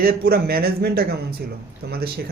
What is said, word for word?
এর পুরো ম্যানেজমেন্টটা কেমন ছিল তোমাদের শেখা